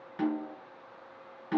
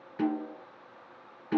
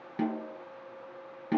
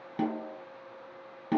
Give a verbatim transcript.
(no speech)